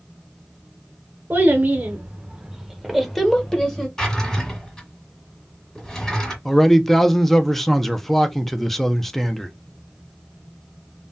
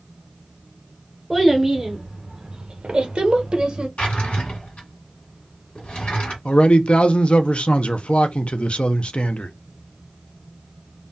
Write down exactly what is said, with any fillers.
Hola, miren, estamos presentes. Already thousands of our sons are flocking to the Southern Standard.